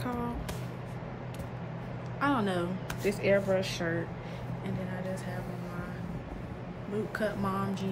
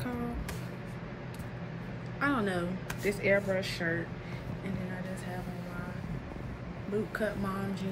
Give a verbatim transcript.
called? I don't know. This airbrush shirt. And then I just have on my boot cut mom jeans.